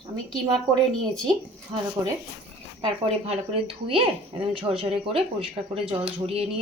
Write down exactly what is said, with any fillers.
আমি কিমা করে নিয়েছি ভালো করে, তারপরে ভালো করে ধুয়ে একদম ঝরঝরে করে পরিষ্কার করে জল ঝরিয়ে নিয়ে